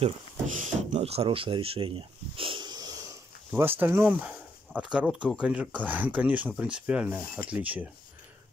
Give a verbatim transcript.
Ну, это хорошее решение. В остальном от короткого, конечно, принципиальное отличие.